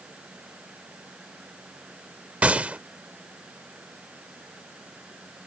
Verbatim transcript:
(no speech)